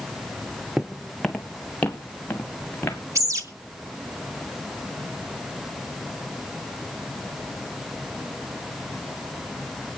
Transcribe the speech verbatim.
(no speech)